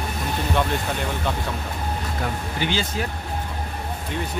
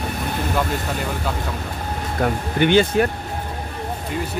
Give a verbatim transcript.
उनके मुकाबले इसका लेवल काफ़ी कम था। कम प्रीवियस ईयर प्रीवियस ईयर